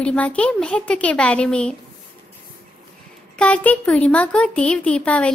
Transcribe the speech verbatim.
पूर्णिमा के महत्व के बारे में। कार्तिक पूर्णिमा को देव दीपावली